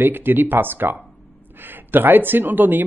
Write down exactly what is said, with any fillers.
Weg, dir die Pasca. dreizehn Unternehmen